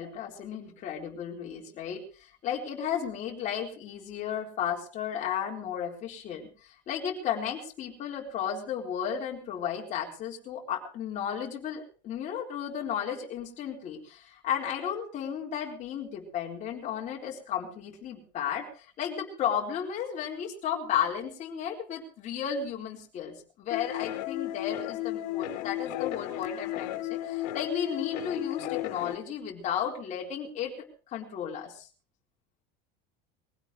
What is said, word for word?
helped us in incredible ways, right? Like it has made life easier, faster, and more efficient. Like it connects people across the world and provides access to uh, knowledgeable, you know, to the knowledge instantly. And I don't think that being dependent on it is completely bad. Like the problem is when we stop balancing it with real human skills, where I think there is the whole, that is the whole point I'm trying to say. Like we need to use technology without letting it control us.